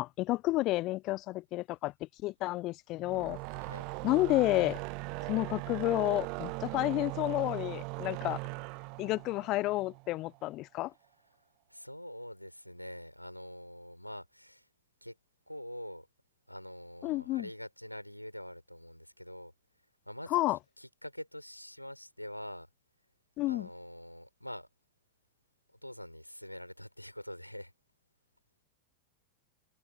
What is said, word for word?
医学部で勉強されてるとかって聞いたんですけど、なんでその学部をめっちゃ大変そうなのになんか医学部入ろうって思ったんですか？そうですね。あのまあ結構あのうんうん。ありがちな理由ではあると思うんですけど、まあ、まずはあ。きっかけとしましては、あのうん。まあお父さんに勧められたっていうことで、